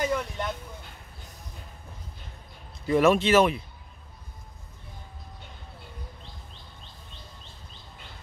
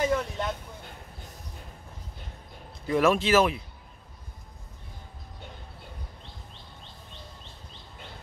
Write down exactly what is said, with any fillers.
月龙机动鱼。